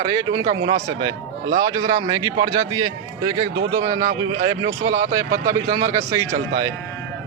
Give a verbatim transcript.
Rate उनका मुनासिब है। लाओ जो ज़रा महंगी पड़ जाती है, एक एक दो दो महीना कोई ऐब नुक्स वाला आता है, पत्ता भी तनवर का सही चलता है।